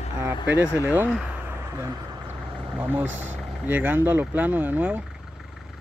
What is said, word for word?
a Pérez Celedón. Vamos llegando a lo plano de nuevo.